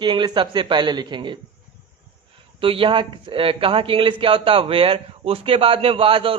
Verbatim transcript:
की इंग्लिश सबसे पहले लिखेंगे। तो यहाँ कहाँ की इंग्लिश क्या होता है, वेयर, उसके बाद में वाज और